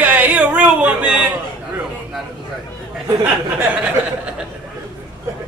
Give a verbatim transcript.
Yeah, he a real one, man. Real one.